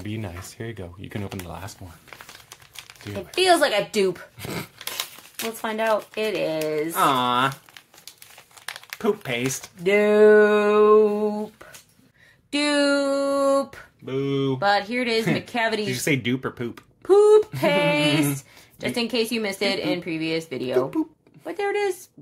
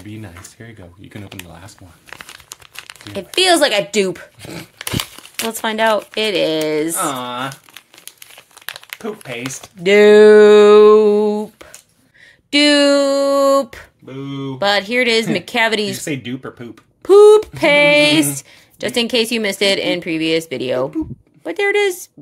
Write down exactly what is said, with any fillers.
Be nice. Here you go. You can open the last one. Dude. It feels like a dupe. Let's find out. It is. Aww. Poop paste. Dupe. Dupe. Boo. But here it is, McCavity's. Did you say dupe or poop? Poop paste. Just in case you missed it in previous video. But there it is.